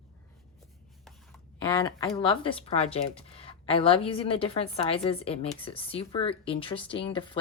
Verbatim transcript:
And I love this project. I love using the different sizes. It makes it super interesting to flip